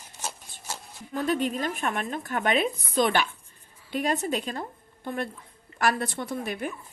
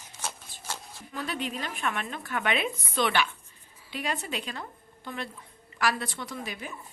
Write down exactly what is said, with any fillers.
মধ্যে দিয়ে দিলাম সামান্য খাবারের সোডা। ঠিক আছে, দেখে নাও তোমরা আন্দাজ মতন দেবে।